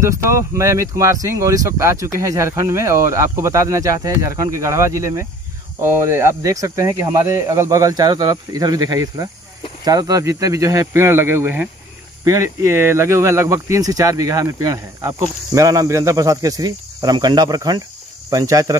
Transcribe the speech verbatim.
दोस्तों मैं अमित कुमार सिंह और इस वक्त आ चुके हैं झारखंड में और आपको बता देना चाहते हैं झारखंड के गढ़वा जिले में। और आप देख सकते हैं कि हमारे अगल बगल चारों तरफ, इधर भी दिखाइए थोड़ा, चारों तरफ जितने भी जो है पेड़ लगे हुए हैं, पेड़ ये लगे हुए हैं लगभग तीन से चार बीघा में पेड़ है। आपको मेरा नाम वीरेंद्र प्रसाद केसरी, रामकंडा प्रखंड पंचायत